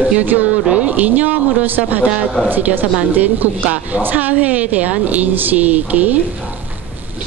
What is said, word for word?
유교를 이념으로서 받아들여서 만든 국가, 사회에 대한 인식이